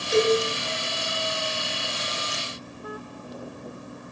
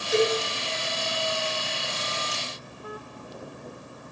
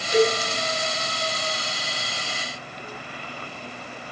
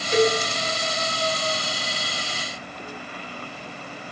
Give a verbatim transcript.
(no speech)